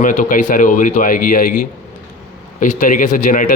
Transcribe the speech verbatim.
में तो कई सारे ओवरी तो आएगी आएगी। इस तरीके से जेनेटिक